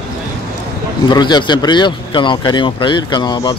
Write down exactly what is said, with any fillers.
Друзья, всем привет! Канал Каримов Равиль, канал об